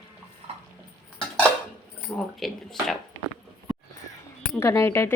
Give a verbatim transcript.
Of చేద్దాం stove. ఇంకా night అయితే